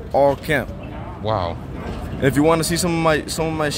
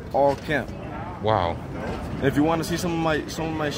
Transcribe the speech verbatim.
all camp. Wow. And if you want to see some of my some of my